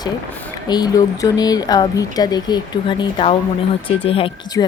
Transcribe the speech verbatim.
এই লোকজনের ভিড়টা দেখে একটুখানি তাও মনে হচ্ছে যে হ্যাঁ কিছু